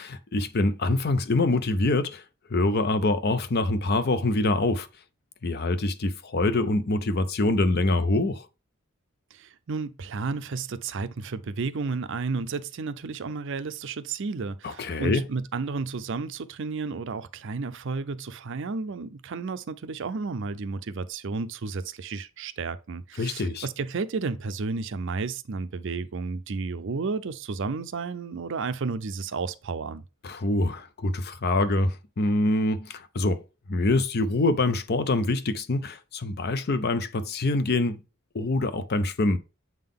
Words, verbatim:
Ich bin anfangs immer motiviert, höre aber oft nach ein paar Wochen wieder auf. Wie halte ich die Freude und Motivation denn länger hoch? Nun plane feste Zeiten für Bewegungen ein und setz dir natürlich auch mal realistische Ziele. Und Okay. mit anderen zusammen zu trainieren oder auch kleine Erfolge zu feiern, dann kann das natürlich auch nochmal die Motivation zusätzlich stärken. Was Richtig. gefällt dir denn persönlich am meisten an Bewegung? Die Ruhe, das Zusammensein oder einfach nur dieses Auspowern? Puh, gute Frage. Hm, also, mir ist die Ruhe beim Sport am wichtigsten, zum Beispiel beim Spazierengehen oder auch beim Schwimmen.